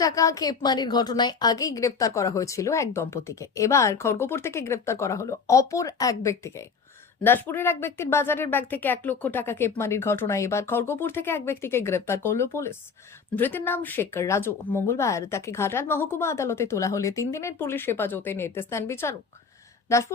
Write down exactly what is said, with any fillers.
টাকা খেপমারির ঘটনায় আগেই গ্রেপ্তার করা হয়েছিল এক দম্পতিকে। এবার খড়গপুর থেকে গ্রেপ্তার করা হলো অপর এক ব্যক্তিকে। দাসপুরের এক ব্যক্তির বাজারের ব্যাগ থেকে এক লক্ষ টাকা খেপমারির ঘটনায় এবার খড়গপুর থেকে এক ব্যক্তিকে গ্রেপ্তার করল পুলিশ। ধৃতের নাম শেখ রাজু। মঙ্গলবার তাকে ঘাটাল মহকুমা আদালতে তোলা হলে তিন দিনের পুলিশ হেফাজতে নির্দেশ দেন বিচারক।